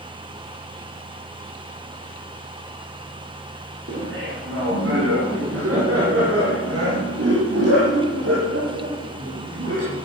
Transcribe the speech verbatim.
(no speech)